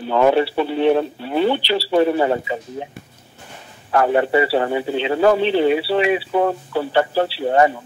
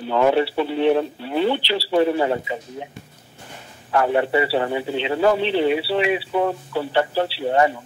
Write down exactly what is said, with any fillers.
no respondieron, muchos fueron a la alcaldía a hablar personalmente, me dijeron, no, mire, eso es con contacto al ciudadano.